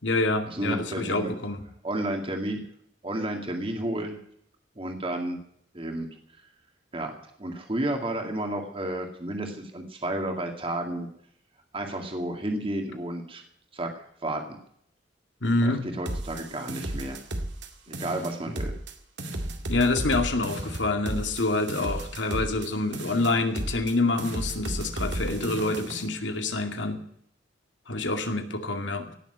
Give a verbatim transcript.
Ja, ja, So ja, eine das habe ich auch Person bekommen. Online-Termin Online-Termin holen und dann eben ja. Und früher war da immer noch, äh, mindestens an zwei oder drei Tagen einfach so hingehen und zack, warten. Das Mhm. geht heutzutage gar nicht mehr, egal was man will. Ja, das ist mir auch schon aufgefallen, ne, dass du halt auch teilweise so mit online die Termine machen musst und dass das gerade für ältere Leute ein bisschen schwierig sein kann. Habe ich auch schon mitbekommen, ja.